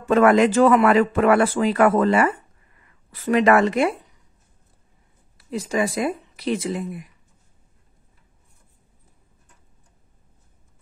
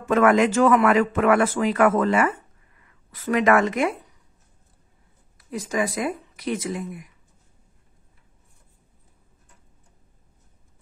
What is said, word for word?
ऊपर वाले जो हमारे ऊपर वाला सुई का होल है उसमें डाल के इस तरह से खींच लेंगे।